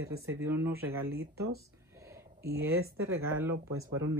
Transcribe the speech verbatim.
Recibí unos regalitos y este regalo pues fueron